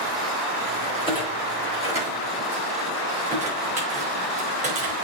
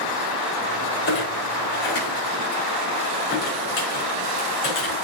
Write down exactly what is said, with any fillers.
(no speech)